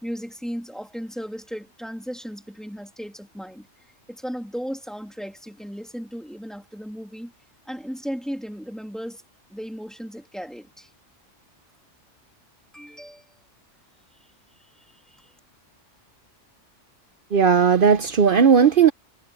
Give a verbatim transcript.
Music scenes often serve as tra- transitions between her states of mind. It's one of those soundtracks you can listen to even after the movie and instantly rem- remembers the emotions it carried. Yeah, that's true. And one thing